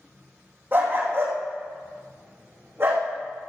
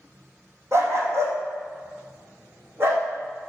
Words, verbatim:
(no speech)